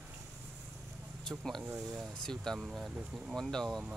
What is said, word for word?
Chúc mọi người sưu tầm được những món đồ mà